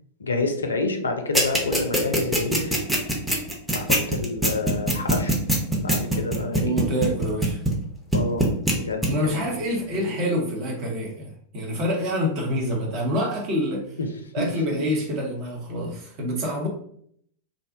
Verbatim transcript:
جهزت العيش، بعد كده بقى كل ما ألاقي الرغيف أحط ال الحشو، بعد كده بقى إيه وتاكل يا باشا. آه بجد. أنا مش عارف إيه الف إيه الحلو في الأكلة دي يعني، يعني فرق إيه عن التغميزة؟ ما تعملوها أكل أكل بالعيش كده يا جماعة وخلاص، بتصعبوا